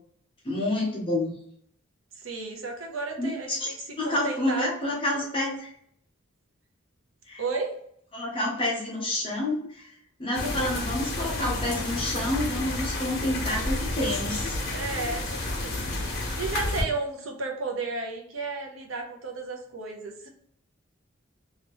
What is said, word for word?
Muito bom. Sim, só que agora tem, a gente tem que se Colocar, contentar. colocar os pés. Oi? Colocar o pezinho no chão. Não, eu tô falando, vamos colocar o pezinho no chão e vamos nos contentar com o que temos. É. E já tem um superpoder aí que é lidar com todas as coisas.